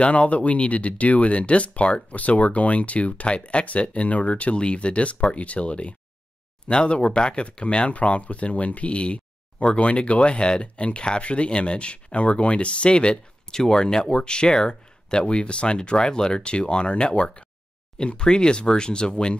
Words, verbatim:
done all that we needed to do within DiskPart, so we're going to type exit in order to leave the DiskPart utility. Now that we're back at the command prompt within WinPE, we're going to go ahead and capture the image, and we're going to save it to our network share that we've assigned a drive letter to on our network. In previous versions of WinPE,